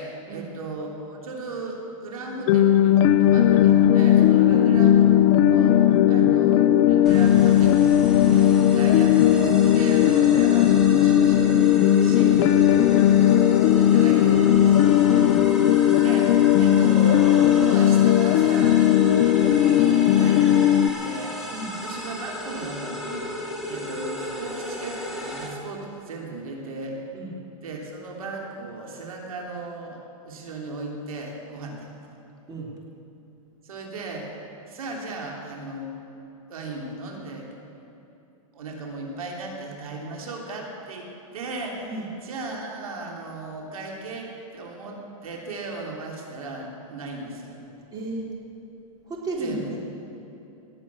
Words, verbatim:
えっと、ちょうどグランホテルっていうところ泊まってたので、そのル・グランホテルの、あの、ル・グランホテルのいっかいだったので、そこで、あの、お茶会食事しました。シェフの方がいるんですよ。で、えっと、明日の朝、私はバンコクの時、えっと、飛行機チケットとパスポート全部入れて、で、そのバッグを背中の後ろに置いてご飯食べた。うん。それで、さあじゃあ、あの、ワインも飲んで、お腹もいっぱいになって帰りましょうかって言って、じゃあ、あの、お会計って思って手を伸ばしたらないんですよ。えー、ホテル全部。